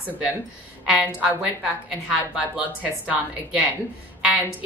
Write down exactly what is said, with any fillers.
of them. And I went back and had my blood test done again. And